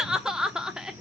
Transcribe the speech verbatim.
(no speech)